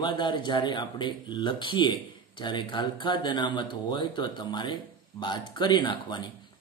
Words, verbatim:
જમાદાર જ્યારે આપણે લખીએ ત્યારે ગાલખા અનામત હોય તો તમારે બાદ કરી નાખવાની.